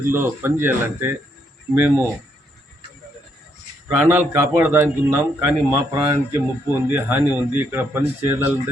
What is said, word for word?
లో పనిచేయాలంటే మేము ప్రాణాలు కాపాడడానికి ఉన్నాం, కానీ మా ప్రాణానికి ముప్పు ఉంది, హాని ఉంది. ఇక్కడ పని చేయాలంటే